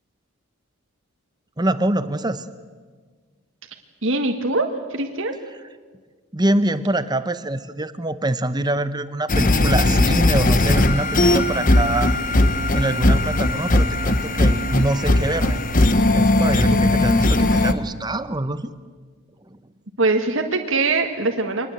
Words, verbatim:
Hola Paula, ¿cómo estás? Bien, ¿y tú, Cristian? Bien, bien por acá, pues en estos días como pensando ir a ver alguna película a cine o no sé, ver una película por acá en alguna plataforma, pero te cuento que no sé qué verme. ¿Tienes por ahí algo que te haya visto que te haya gustado o algo así? Pues fíjate que la semana